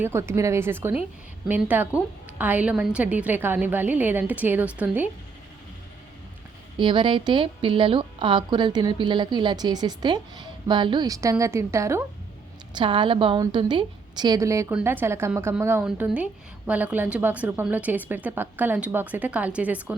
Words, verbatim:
కొత్తిమీర వేసేసుకొని మెంతాకు ఆయిల్లో మంచిగా డీప్ ఫ్రై కానివ్వాలి, లేదంటే చేదు వస్తుంది. ఎవరైతే పిల్లలు ఆకుకూరలు తినే పిల్లలకు ఇలా చేసేస్తే వాళ్ళు ఇష్టంగా తింటారు. చాలా బాగుంటుంది, చేదు లేకుండా చాలా కమ్మ కమ్మగా ఉంటుంది. వాళ్ళకు లంచ్ బాక్స్ రూపంలో చేసి పెడితే పక్కా లంచ్ బాక్స్ అయితే కాల్ చేసేసుకొని